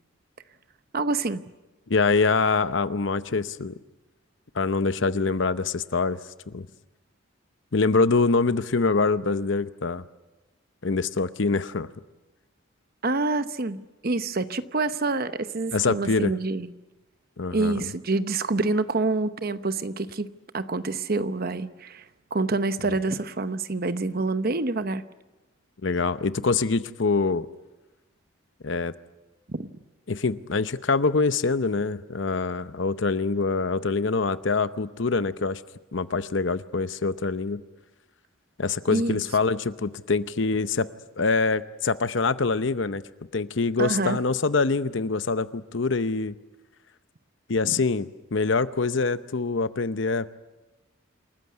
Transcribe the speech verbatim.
Algo assim. E aí a, a- o mote é isso, para não deixar de lembrar dessa história. Tipo, me lembrou do nome do filme agora do brasileiro que tá. Ainda estou aqui, né? Ah, sim. Isso, é tipo essa, esses Essa esquemas assim pira. de isso, Aham. de descobrindo com o tempo assim o que que aconteceu, vai contando a história dessa forma assim, vai desenrolando bem devagar. Legal. E tu conseguiu, tipo. Enfim, a gente acaba conhecendo, né? A, a outra língua. A outra língua não, até a cultura, né? Que eu acho que uma parte legal de conhecer outra língua. Essa coisa que eles Isso. falam, tipo, tu tem que se, a- é, se apaixonar pela língua, né? Tipo, tem que gostar não Aham. só da língua, tem que gostar da cultura e, e assim, melhor coisa é tu aprender